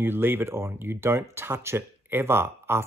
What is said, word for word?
You leave it on. You don't touch it ever after